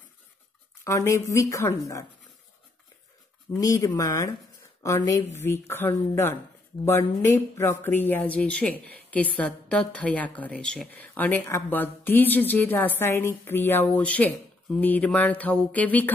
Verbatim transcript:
અને વિખંડન. નિર્માણ અને વિખંડન બંને પ્રક્રિયા જે છે કે સતત થયા કરે છે. અને આ બધી જ જે રાસાયણિક ક્રિયાઓ છે, નિર્માણ થવું કે વિખંડન